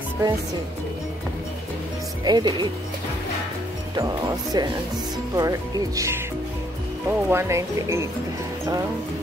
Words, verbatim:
Expensive. It's eighty-eight cents per each. Oh, one ninety-eight. Um,